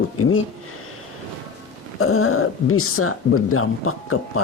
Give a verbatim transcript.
ini uh, bisa berdampak kepada